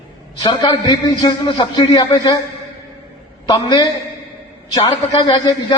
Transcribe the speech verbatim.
સરકાર drip ઇરિગેશનમાં subsidy આપે છે, તમને ચાર ટકા વ્યાજે બીજા